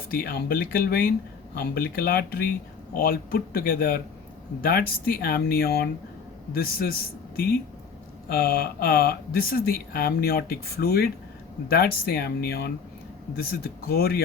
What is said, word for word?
the umbilical vein, umbilical artery, all put together. That's the amnion. This is the uh, uh, this is the amniotic fluid. That's the amnion. This is the chorea.